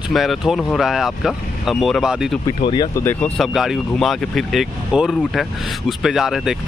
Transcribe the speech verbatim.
Marathon हो रहा है आपका मोरहाबादी टू पिठोरिया। तो देखो सब गाड़ी को घुमा के फिर एक और रूट है उस पे जा रहे हैं, देखते